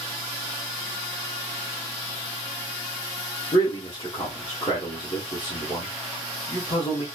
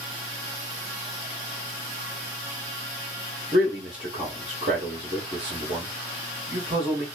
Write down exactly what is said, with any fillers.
"Really, Mister Collins," cried Elizabeth with some warmth, "you puzzle me.